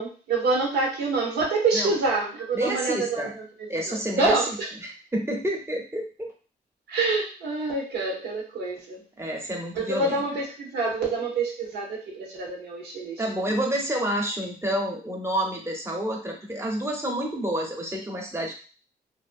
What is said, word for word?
Eu vou anotar aqui o nome. Vou até pesquisar. Não, eu vou nem assista. É só você nem assista. Ai, cara, cada coisa. É, você é muito Mas violenta. Eu vou dar uma pesquisada, vou dar uma pesquisada aqui para tirar da minha wishlist. Tá bom, eu vou ver se eu acho, então, o nome dessa outra, porque as duas são muito boas. Eu sei que uma cidade